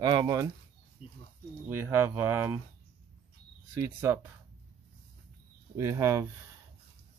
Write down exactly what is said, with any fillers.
almond. We have um, sweet sap. We have